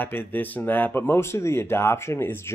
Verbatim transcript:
this and that, but most of the adoption is just